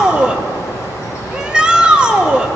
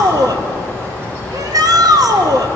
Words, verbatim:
No!